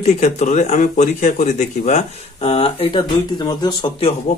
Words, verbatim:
क्षेत्र में आम परीक्षा कर देखा एटा दुईटी सत्य हम